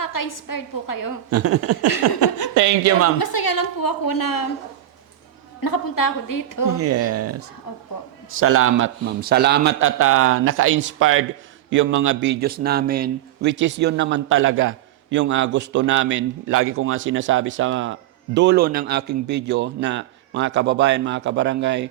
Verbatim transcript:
Nakaka-inspired po kayo. Thank you, ma'am. Masaya lang po ako na nakapunta ako dito. Yes. Opo. Salamat, ma'am. Salamat at uh, naka-inspired yung mga videos namin, which is yun naman talaga yung uh, gusto namin. Lagi ko nga sinasabi sa dulo ng aking video na mga kababayan, mga kabarangay,